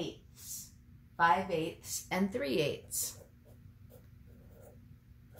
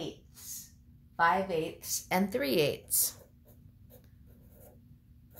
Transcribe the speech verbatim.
eighths, five eighths, and three eighths.